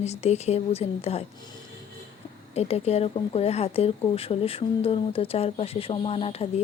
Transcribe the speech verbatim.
জিনিস দেখে বুঝে নিতে হয়। এটাকে এরকম করে হাতের কৌশলে সুন্দর মতো চারপাশে সমান আঠা দিয়ে